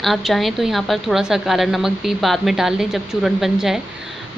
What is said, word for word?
आप चाहें तो यहाँ पर थोड़ा सा काला नमक भी बाद में डाल लें जब चूरन बन जाए।